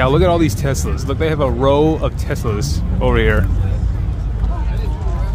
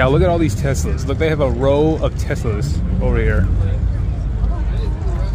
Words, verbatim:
Now look at all these Teslas. Look, they have a row of Teslas over here.